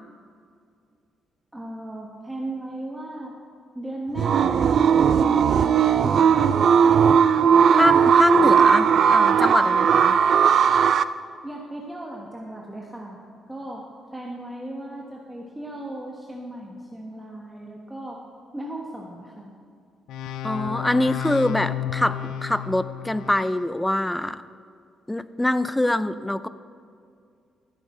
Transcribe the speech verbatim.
เอ่อแพลนไว้ว่าเดือนหน้าภาคภาคเหนือเอ่อจังหวัดอะไรคะอยากไปเที่ยวหลายจังหวัดเลยค่ะก็แพลนไว้ว่าจะไปเที่ยวเชียงใหม่เชียงรายแล้วก็แม่ฮ่องสอนค่ะอ๋ออันนี้คือแบบขับขับรถกันไปหรือว่า นนั่งเครื่องแล้วก็